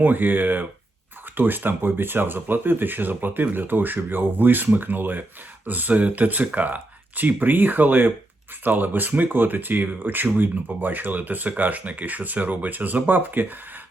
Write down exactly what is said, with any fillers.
допомоги. Хтось там пообіцяв заплатити, ще заплатив для того, щоб його висмикнули з ТЦК. Ті приїхали, стали висмикувати, ті, очевидно, побачили ТЦКшники, що це робиться за бабки,